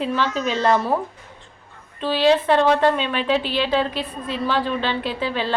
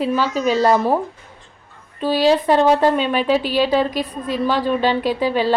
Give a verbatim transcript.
సినిమాకి వెళ్ళాము. Two years తర్వాత మేమైతే థియేటర్కి సినిమా చూడడానికి అయితే వెళ్ళాము.